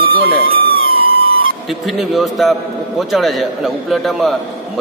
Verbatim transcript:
ખેડૂતોને ટિફિનની વ્યવસ્થા પહોંચાડે છે અને ઉપલેટામાં